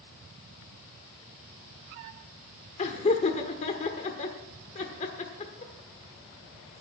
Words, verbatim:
(no speech)